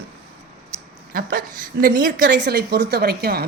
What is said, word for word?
அப்போ இந்த நீர்க்கரைசலை பொறுத்த வரைக்கும்